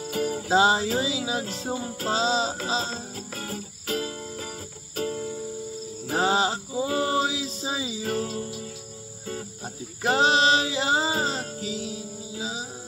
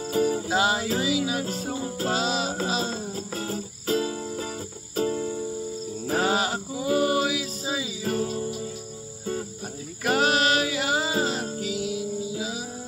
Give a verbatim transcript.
tayo'y nagsumpaan na ako'y sa'yo at ika'y